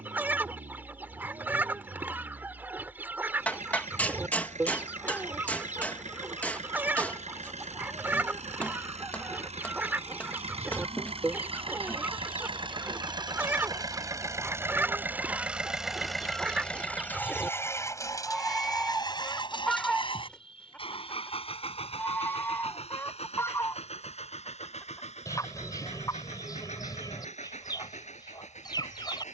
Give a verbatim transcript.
(no speech)